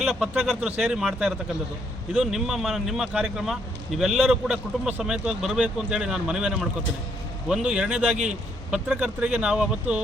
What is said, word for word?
ಎಲ್ಲ ಪತ್ರಕರ್ತರು ಸೇರಿ ಮಾಡ್ತಾ ಇರತಕ್ಕಂಥದ್ದು. ಇದು ನಿಮ್ಮ ನಿಮ್ಮ ಕಾರ್ಯಕ್ರಮ. ನೀವೆಲ್ಲರೂ ಕೂಡ ಕುಟುಂಬ ಸಮೇತವಾಗಿ ಬರಬೇಕು ಅಂತೇಳಿ ನಾನು ಮನವಿಯನ್ನು ಮಾಡ್ಕೊತೀನಿ. ಒಂದು ಎರಡನೇದಾಗಿ ಪತ್ರಕರ್ತರಿಗೆ ನಾವು ಅವತ್ತು